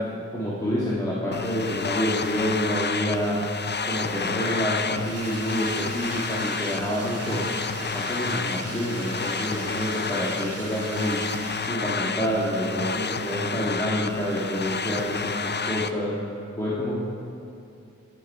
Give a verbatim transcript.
como tú dices, ¿no? La parte de que una dirección, una vida, como que reglas así muy específicas y que ganaba mucho espacio de información, entonces para eso era muy fundamental, de esa dinámica, de poder crear cosas, poder como